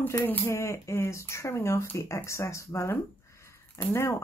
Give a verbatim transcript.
What I'm doing here is trimming off the excess vellum, and now